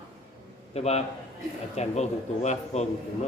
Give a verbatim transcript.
แต่ว่าอาจารย์บอกตรงๆว่าบอกตรงๆ